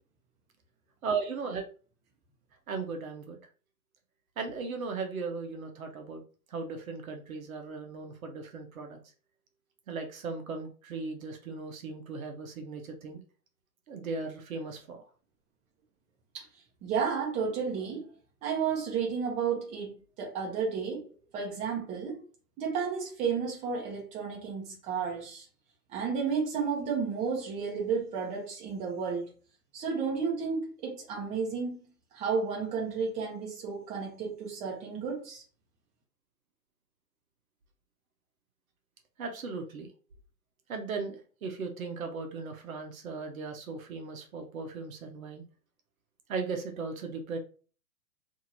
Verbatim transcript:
Uh, you know, ha- I'm good. I'm good. And uh, you know, have you ever, you know, thought about how different countries are uh, known for different products? Like some country just, you know, seem to have a signature thing they are famous for. Yeah, totally. I was reading about it the other day. For example, Japan is famous for electronic in cars, and they make some of the most reliable products in the world. So, don't you think it's amazing how one country can be so connected to certain goods? Absolutely. And then if you think about, you know, France, uh, they are so famous for perfumes and wine. I guess it also depend